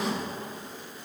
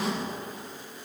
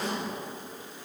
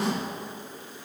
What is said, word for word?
(no speech)